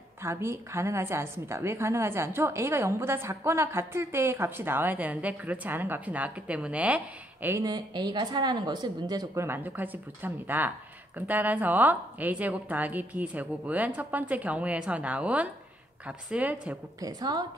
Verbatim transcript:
답이 가능하지 않습니다. 왜 가능하지 않죠? A가 영보다 작거나 같을 때의 값이 나와야 되는데 그렇지 않은 값이 나왔기 때문에 A는 A가 사 라는 것을 문제 조건을 만족하지 못합니다. 그럼 따라서 A제곱 더하기 B제곱은 첫 번째 경우에서 나온 값을 제곱해서